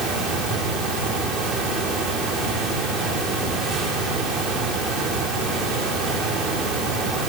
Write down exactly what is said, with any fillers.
(no speech)